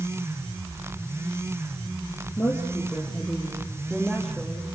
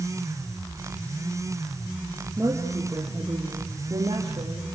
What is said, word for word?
Most people, I believe, will naturally